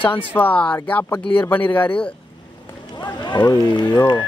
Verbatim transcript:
Chance for கேப்பை clear பண்ணியிருக்காரு. ஓய்யோ